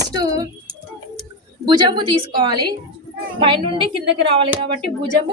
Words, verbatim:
next భుజము తీసుకోవాలి, పైనుండి కిందకి రావాలి కాబట్టి భుజము